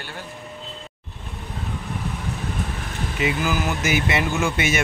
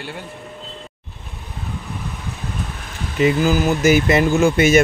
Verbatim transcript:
টেকনোর মধ্যে এই প্যান্টগুলো পেয়ে যাবে।